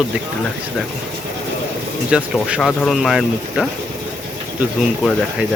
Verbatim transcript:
দেখতে লাগছে, দেখো জাস্ট অসাধারণ মায়ের মুখটা। একটু জুম করে দেখাই।